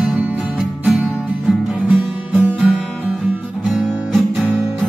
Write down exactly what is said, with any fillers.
(no speech)